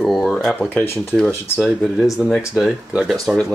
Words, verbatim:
or application two I should say, but it is the next day because I got started